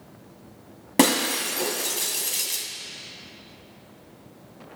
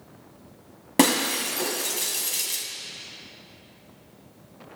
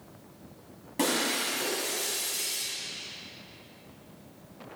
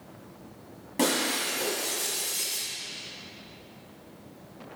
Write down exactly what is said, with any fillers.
(no speech)